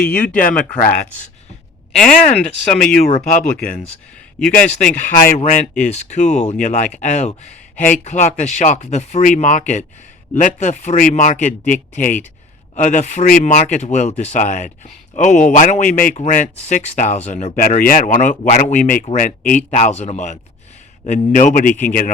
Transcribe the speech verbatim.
You Democrats and some of you Republicans, you guys think high rent is cool, and you're like, oh, hey, Clark the Shock, the free market. Let the free market dictate. Uh, the free market will decide. Oh, well, why don't we make rent six thousand dollars? Or better yet, why don't, why don't we make rent eight thousand dollars a month? Then nobody can get an